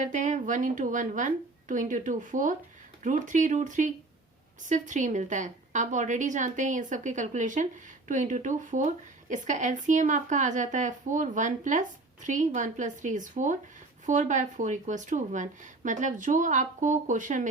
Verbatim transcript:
करते हैं, one into one one, two into two four, root three root three सिर्फ three मिलता है। आप ऑलरेडी जानते हैं ये सब की calculation, two into two four, इसका एलसीएम आपका आ जाता है four, one plus three, one plus three is four, four by four equals to one. मतलब जो आपको क्वेश्चन में